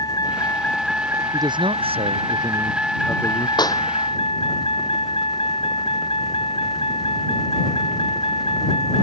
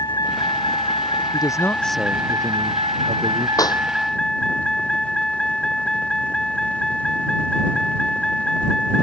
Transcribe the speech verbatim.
He does not say if any of the weak